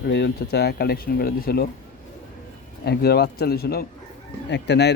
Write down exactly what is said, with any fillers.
রেজল চাচা কালেকশন করে দিছিল, এক জোড়া বাচ্চা দিয়েছিল, একটা নাই